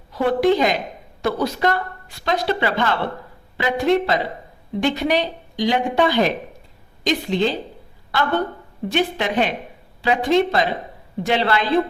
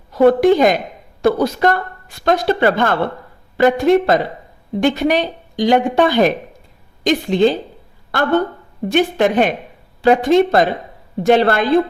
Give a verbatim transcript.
होती है तो उसका स्पष्ट प्रभाव पृथ्वी पर दिखने लगता है। इसलिए अब जिस तरह पृथ्वी पर जलवायु